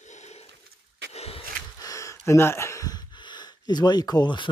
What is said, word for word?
And that is what you call a